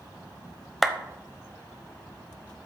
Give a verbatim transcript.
(no speech)